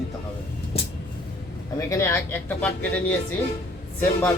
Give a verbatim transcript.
দিতে হবে। আমি এখানে একটা পার্ট কেটে নিয়েছি সেম ভাবে